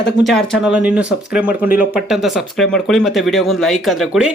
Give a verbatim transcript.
ಅದಕ್ಕೆ ಮುಂಚೆ R channel ಇನ್ನು ಸಬ್ಸ್ಕ್ರೈಬ್ ಮಾಡ್ಕೊಂಡು ಇಲ್ಲ ಪಟ್ಟಂತ ಸಬ್ಸ್ಕ್ರೈಬ್ ಮಾಡ್ಕೊಳ್ಳಿ ಮತ್ತೆ ವಿಡಿಯೋಗೆ ಒಂದು ಲೈಕ್ ಆದ್ರೆ ಕೊಡಿ.